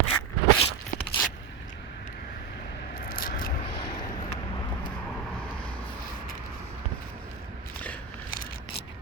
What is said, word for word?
(no speech)